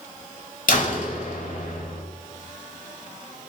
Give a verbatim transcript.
(no speech)